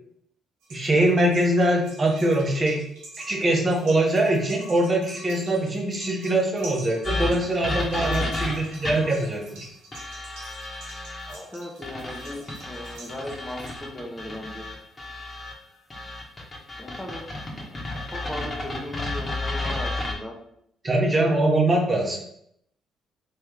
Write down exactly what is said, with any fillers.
şehir merkezinde atıyorum şey küçük esnaf olacağı için orada küçük esnaf için bir sirkülasyon olacak. Dolayısıyla adam daha rahat bir şekilde ticaret yapacaktır. Evet yani e, gayet mantıklı bir öneri bence. Ya tabii çok fazla çözümün yolları var aslında. Tabii canım, o bulmak lazım.